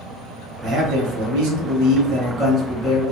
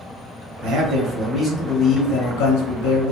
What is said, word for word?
I have therefore reason to believe that our guns will bear